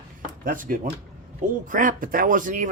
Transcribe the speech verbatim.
That's a good one. Oh, crap, but that wasn't even